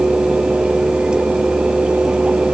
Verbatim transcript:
(no speech)